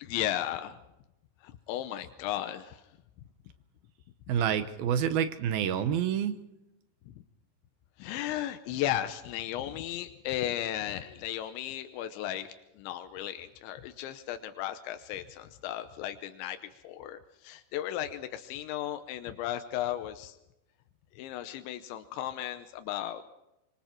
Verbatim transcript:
Yeah. Oh my god. And like, was it like Naomi? Yes, Naomi. Uh, Naomi was like not really into her. It's just that Nebraska said some stuff like the night before. They were like in the casino, and Nebraska was, you know, she made some comments about